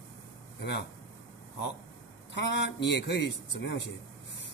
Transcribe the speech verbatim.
有没有？好，它你也可以怎么样写？